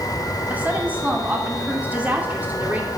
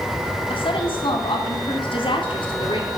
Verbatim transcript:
A sudden slump often proves disastrous to the rig.